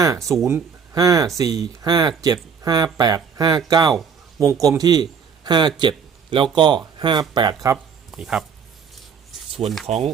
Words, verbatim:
ศูนย์ ห้า สี่ ห้า เจ็ด ห้า แปด ห้า เก้าวงกลมที่ห้า เจ็ดแล้วก็ห้า แปดครับนี่ครับส่วนของ